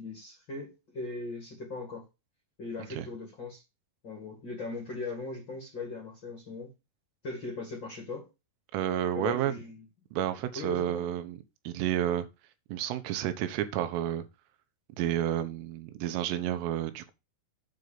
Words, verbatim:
y serait et c'était pas encore. Et il a fait le OK. Tour de France, en gros. Il était à Montpellier avant, je pense. Là, il est à Marseille en ce moment. Peut-être qu'il est passé par chez toi. Euh, ouais, ouais. Euh, Bah, en fait, oui, dis-moi. euh, il est, euh, il me semble que ça a été fait par euh, des, euh, des ingénieurs euh, du coup.